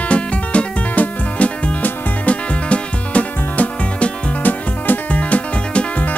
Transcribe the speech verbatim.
(no speech)